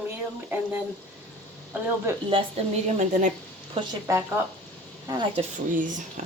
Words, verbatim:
medium and then a little bit less than medium, and then I push it back up. I like to freeze.